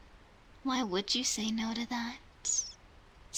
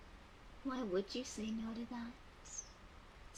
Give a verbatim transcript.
Why would you say no to that?